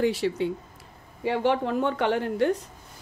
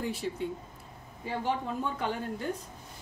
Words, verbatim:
free shipping. We have got one more color in this.